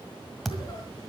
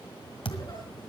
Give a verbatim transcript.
(no speech)